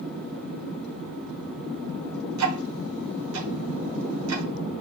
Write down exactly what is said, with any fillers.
(no speech)